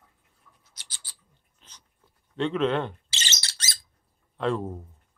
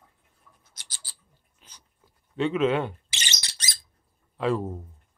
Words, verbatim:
왜 그래? 아이고.